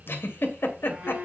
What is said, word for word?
(no speech)